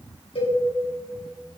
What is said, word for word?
(no speech)